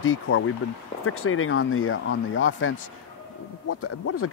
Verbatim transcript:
decor. We've been fixating on the uh, on the offense. What the, what is a